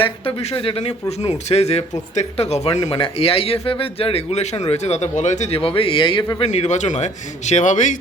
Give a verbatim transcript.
একটা বিষয় যেটা নিয়ে প্রশ্ন উঠছে যে প্রত্যেকটা গভর্নমেন্ট মানে এআইএফএফ এর যা রেগুলেশন রয়েছে তাতে বলা হয়েছে যেভাবে এআইএফএফ এর নির্বাচন হয় সেভাবেই